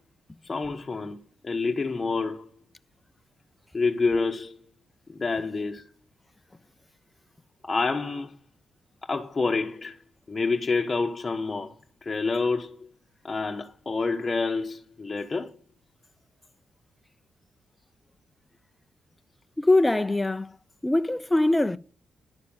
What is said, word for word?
Sounds fun. A little more rigorous than this. I'm up for it. Maybe check out some more trailers and old trails later. Good idea. We can find a